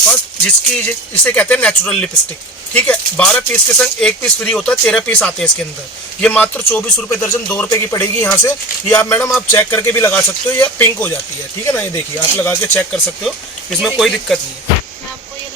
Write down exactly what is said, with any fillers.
और जिसकी इसे कहते हैं नेचुरल लिपस्टिक, ठीक है। बारह पीस के संग एक पीस फ्री होता है, तेरह पीस आते हैं इसके अंदर। ये मात्र चौबीस रुपये दर्जन, दो रुपये की पड़ेगी यहाँ से। ये आप मैडम आप चेक करके भी लगा सकते हो, ये पिंक हो जाती है, ठीक है ना। ये देखिए आप लगा के चेक कर सकते हो, इसमें कोई दिक्कत नहीं है।